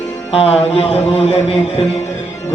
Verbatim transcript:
ആയുധമൂലമേറ്റം